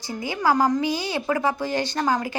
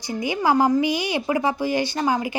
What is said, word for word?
వచ్చింది. మా మమ్మీ ఎప్పుడు పప్పు చేసినా మామిడికాయ